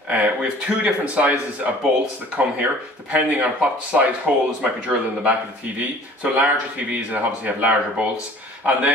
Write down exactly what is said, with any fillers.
Uh, we have two different sizes of bolts that come here, depending on what size holes might be drilled in the back of the T V. So larger T Vs obviously have larger bolts. And then